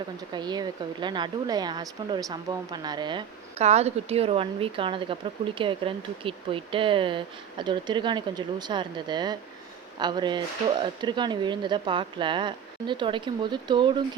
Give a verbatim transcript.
கொஞ்சம் கையே வைக்க விடல. நடுவில் என் ஹஸ்பண்ட் ஒரு சம்பவம் பண்ணார். காது குட்டி ஒரு ஒன் வீக் ஆனதுக்கப்புறம் குளிக்க வைக்கிறேன்னு தூக்கிட்டு போயிட்டு அதோட திருகாணி கொஞ்சம் லூஸாக இருந்தது. அவர் தோ திருகாணி விழுந்ததை பார்க்கல. வந்து துடைக்கும் போது தோடும்